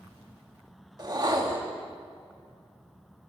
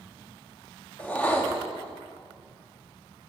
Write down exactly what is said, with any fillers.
(no speech)